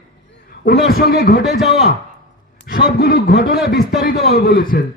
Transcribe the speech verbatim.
ওনার সঙ্গে ঘটে যাওয়া সবগুলো ঘটনা বিস্তারিতভাবে বলেছেন।